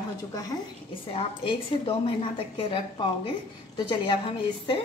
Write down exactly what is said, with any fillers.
हो चुका है। इसे आप एक से दो महीना तक के रख पाओगे। तो चलिए अब हम इससे